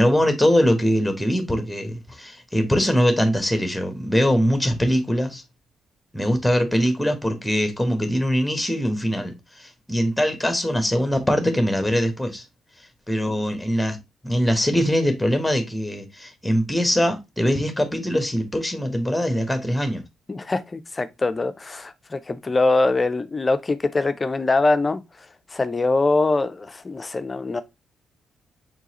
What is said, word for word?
me pone todo lo que, lo que vi, porque eh, por eso no veo tantas series yo. Veo muchas películas, me gusta ver películas porque es como que tiene un inicio y un final. Y en tal caso una segunda parte que me la veré después. Pero en la, en las series tienes el problema de que empieza, te ves diez capítulos y la próxima temporada es de acá a tres años. Exacto, ¿no? Por ejemplo, del Loki que te recomendaba, ¿no? Salió, no sé, no, no